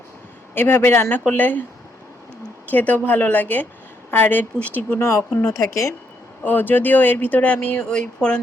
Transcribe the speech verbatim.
এভাবে রান্না করলে খেতেও ভালো লাগে আর এর পুষ্টিগুণও অক্ষুণ্ণ থাকে। ও যদিও এর ভিতরে আমি ওই ফোড়ন